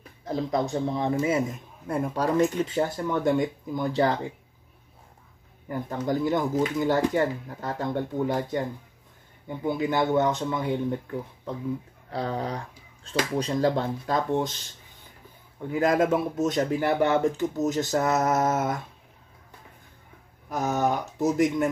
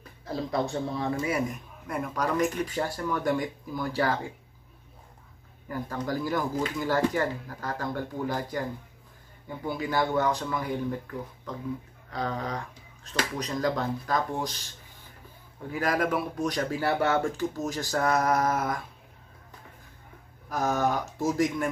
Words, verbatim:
alam tawag sa mga ano na yan eh. Ayan, parang may clip siya sa mga damit, yung mga jacket. Yan, tanggalin nyo lang, hugutin nyo lahat yan. Natatanggal po lahat yan. Yan po ang ginagawa ko sa mga helmet ko. Pag uh, gusto po siyang laban. Tapos, pag nilalaban ko po siya, binababad ko po siya sa uh, tubig na